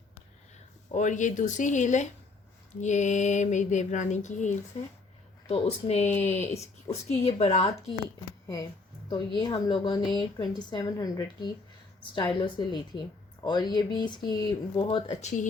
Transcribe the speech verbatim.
और ये दूसरी हील है, ये मेरी देवरानी की हील्स हैं। तो उसने इसकी उसकी ये बारात की है, तो ये हम लोगों ने ट्वेंटी सेवन हंड्रेड की स्टाइलो से ली थी। और ये भी इसकी बहुत अच्छी